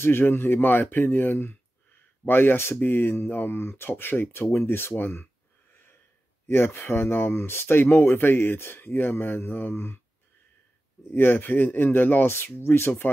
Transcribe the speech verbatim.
decision, in my opinion, but he has to be in um, top shape to win this one. Yep, and um, stay motivated. Yeah, man. Um, yeah, in, in the last recent fight.